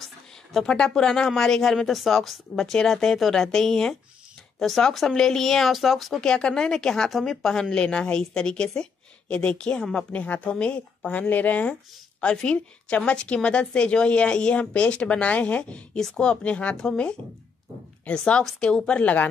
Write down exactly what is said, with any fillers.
तो फटा पुराना हमारे घर में तो सॉक्स बचे रहते हैं तो रहते ही हैं। तो सॉक्स हम ले लिए हैं और सॉक्स को क्या करना है ना कि हाथों में पहन लेना है इस तरीके से। ये देखिए हम अपने हाथों में पहन ले रहे हैं और फिर चम्मच की मदद से जो ये ये हम पेस्ट बनाए हैं इसको अपने हाथों में सॉक्स के ऊपर लगाना।